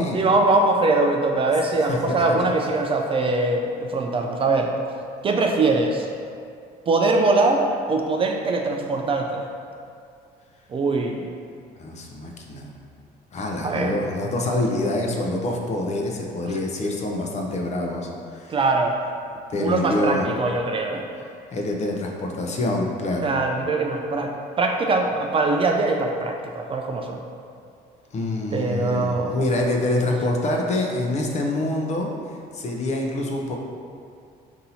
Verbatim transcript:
Sí, vamos, vamos con Gerardo, a ver si a lo mejor sale alguna que sí nos hace enfrentarnos. A ver, ¿qué prefieres? ¿Poder volar o poder teletransportarte? Uy. A su máquina. Ah, la verdad, las dos habilidades o los dos poderes, se podría decir, son bastante bravos. Claro. Pero uno es más yo, práctico, yo creo. Es de teletransportación, claro. Claro, yo creo que es más práctica para el día a día y más práctica, para cómo son. Mm, Pero... Mira, de teletransportarte en este mundo sería incluso un poco